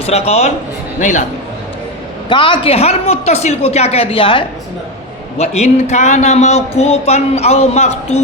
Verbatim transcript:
दूसरा कौल नहीं लाते। कहा कि हर मुत्तसिल को क्या कह दिया है, व इन काना मौकूफन औ मख्तू